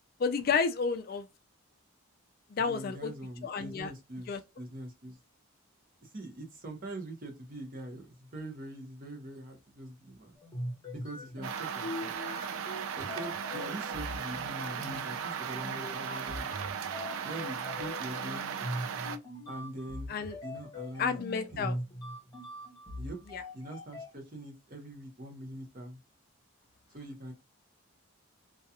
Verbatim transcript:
But the guy's own of that was No, an old guys, picture, um, there's and no yeah, excuse. you're There's no excuse. You see, it's sometimes wicked to be a guy. It's very, very, it's very, very hard to just be a man. Because if you're upset, you're upset. But then there are these circles in human beings, at least for the longest I've ever been, where you break your game and then and they now align add it metal. again. Yep. Yeah. You now start stretching it every week one millimeter so you can